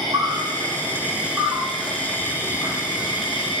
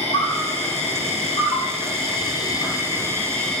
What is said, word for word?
(no speech)